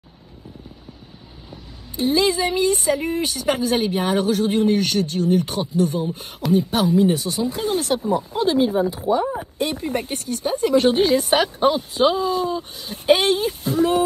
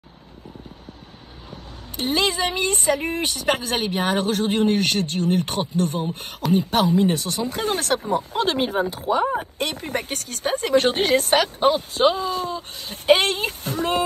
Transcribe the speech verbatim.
Les amis, salut, j'espère que vous allez bien. Alors aujourd'hui on est le jeudi, on est le trente novembre, on n'est pas en mille neuf cent soixante-treize, on est simplement en deux mille vingt-trois. Et puis bah qu'est-ce qui se passe? Et bah aujourd'hui j'ai cinquante ans et il pleut.